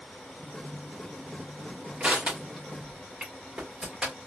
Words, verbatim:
(no speech)